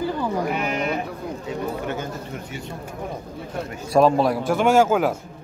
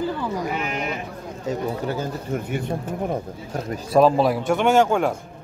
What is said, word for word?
Assalomu alaykum, cho'zmagan qo'ylar.